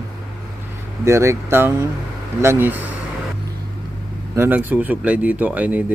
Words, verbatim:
direktang langis na nagsusupply dito ay ni